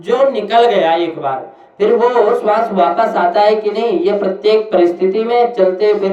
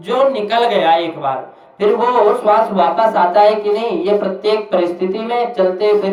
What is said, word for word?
जो निकल गया एक बार, फिर वो श्वास वापस आता है कि नहीं, ये प्रत्येक परिस्थिति में चलते फिर